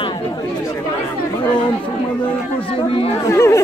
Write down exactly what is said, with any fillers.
Marrom, zoek maar de